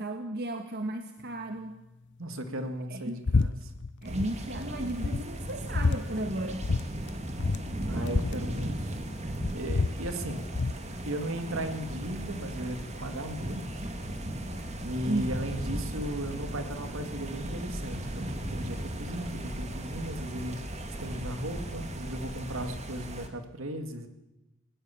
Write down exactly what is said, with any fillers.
aluguel, que é o mais caro. Nossa, eu quero muito sair de casa. É, me enfiar numa dívida desnecessária por agora. Ah, eu também. E, e assim, eu não ia entrar em dívida, mas eu ia pagar um pouco. E além disso, eu não vai estar numa parceria interessante. Eu já fiz um vídeo, eles estão na roupa, eu vou comprar as coisas no mercado para eles.